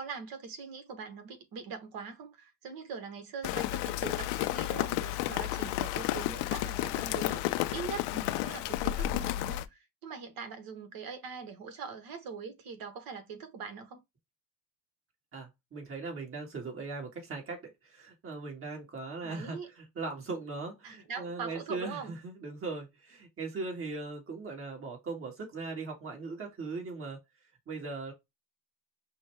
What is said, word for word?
có làm cho cái suy nghĩ của bạn nó bị bị động quá không? Giống như kiểu là ngày xưa thì bạn bị chủ động suy nghĩ trong quá trình, kiểu, yêu quý những bạn nào ít nhất là nó là cái kiến thức của bạn, đúng không? Nhưng mà hiện tại bạn dùng cái a i để hỗ trợ hết rồi ấy, thì đó có phải là kiến thức của bạn nữa không? À, mình thấy là mình đang sử dụng a i một cách sai cách đấy. Ờ, mình đang quá là Đấy, lạm dụng nó. đang Ờ, quá ngày phụ thuộc, xưa đúng không? đúng rồi, ngày xưa thì, ờ, cũng, gọi nà, bỏ công bỏ sức ra đi học ngoại ngữ các thứ, nhưng mà bây giờ